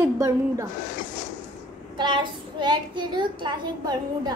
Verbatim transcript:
Bermuda. Class Red Kid, classic Bermuda.